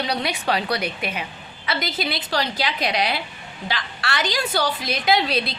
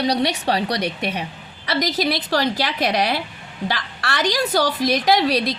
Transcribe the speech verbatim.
हम लोग next point को देखते हैं। अब देखिए नेक्स्ट पॉइंट क्या कह रहा है। द आर्यंस ऑफ लेटर वैदिक